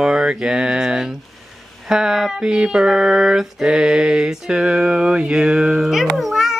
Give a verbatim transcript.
Morgan, happy birthday to you.